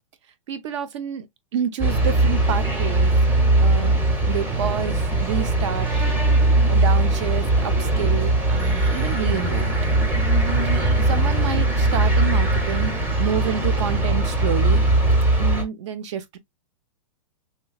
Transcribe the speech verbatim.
People often choose different pathways. Uh, they pause, restart, downshift, upskill, and even reinvent. Someone might start in marketing, move into content slowly, and then shift